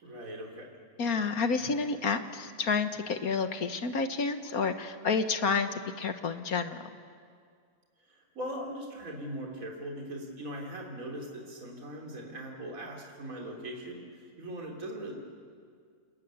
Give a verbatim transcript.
Right. Okay. Yeah. Have you seen any apps trying to get your location by chance, or are you trying to be careful in general? Well, I'm just trying to be more careful because, you know, I have noticed that sometimes an app will ask for my location, even when it doesn't really.